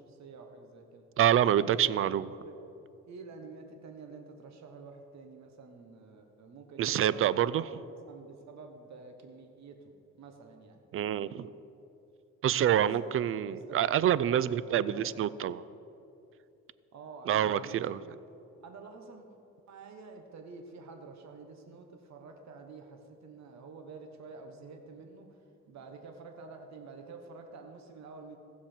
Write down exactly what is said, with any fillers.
شخصية أو حاجة زي كده. اه لا، ما بدكش معلومة. ايه الانميات التانية اللي انت ترشحها لواحد تاني مثلا، آه، ممكن لسه يكون يبدأ برضه. مثلا بسبب آه، كميته مثلا يعني. مم. بص هو ممكن، أغلب الناس بتبدأ بالديس نوت طبعا. اه لا انا هو كتير أوي فعلا. انا اللي حصل معايا، ابتديت في حد رشح لي ديس نوت، اتفرجت عليه حسيت ان هو بارد شويه او زهقت منه. بعد كده اتفرجت على حلقتين، بعد كده اتفرجت على الموسم الاول